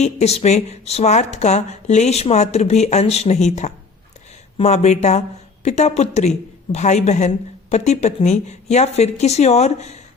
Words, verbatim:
इसमें स्वार्थ का लेश मात्र भी अंश नहीं था। माँ बेटा, पिता पुत्री, भाई बहन, पति पत्नी या फिर किसी और